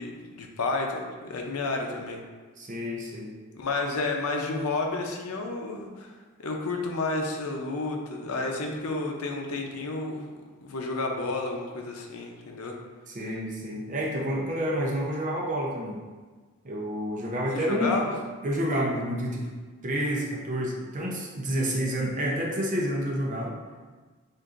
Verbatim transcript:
de, de Python, é minha área também. Sim, sim. Mas é mais de hobby, assim, eu, eu curto mais luta. Aí sempre que eu tenho um tempinho, eu vou jogar bola, alguma coisa assim, entendeu? Sim, sim. É, então, quando quando eu era mais novo, eu jogava bola também. Eu jogava Você até. jogava? Eu jogava do tipo treze, quatorze, até uns dezesseis anos. É, até dezesseis anos eu jogava.